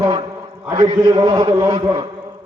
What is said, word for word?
আগের যুগে বলা হতো লণ্ঠন।